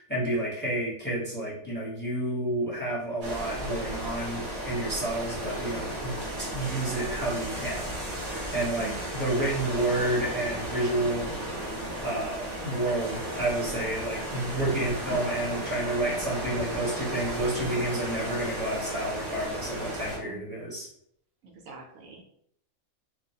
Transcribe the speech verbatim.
and be like, hey, kids, like, you know, you have a lot going on in yourselves, but, you know, use it how you can. And, like, the written word and visual uh, world, I will say, like, working in film and trying to write something, like, those two things, those two mediums are never going to go out of style regardless of what time period it is. Exactly.